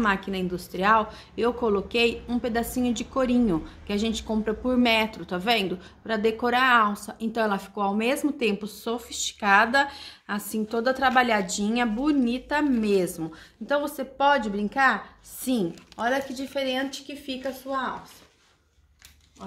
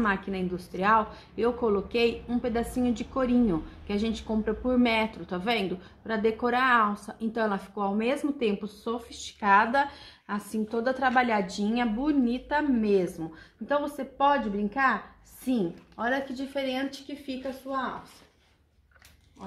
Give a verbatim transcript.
máquina industrial, eu coloquei um pedacinho de corinho, que a gente compra por metro, tá vendo? Pra decorar a alça. Então, ela ficou ao mesmo tempo sofisticada, assim, toda trabalhadinha, bonita mesmo. Então, você pode brincar? Sim. Olha que diferente que fica a sua alça.